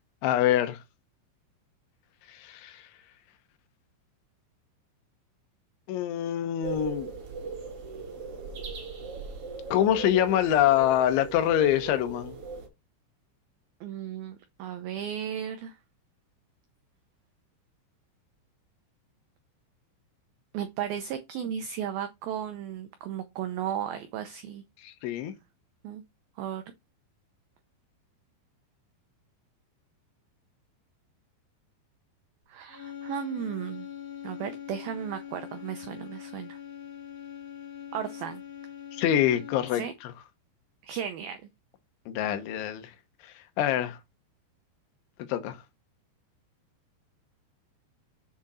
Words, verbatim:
A ver, mm, ¿cómo se llama la, la torre de Saruman? Mm, a ver. Me parece que iniciaba con como con O, algo así, Sí. ¿no? Or- Hmm, A ver, déjame me acuerdo, me suena, me suena. Orthanc, Sí, ¿sí? correcto. Genial. Dale, dale. A ver, te toca.